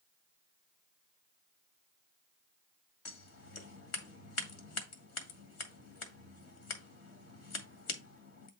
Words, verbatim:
(no speech)